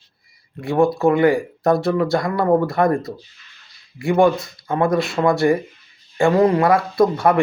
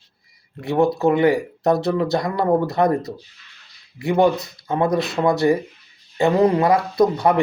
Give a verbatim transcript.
গীবত করলে তার জন্য জাহান্নাম অবধারিত। গীবত আমাদের সমাজে এমন মারাত্মকভাবে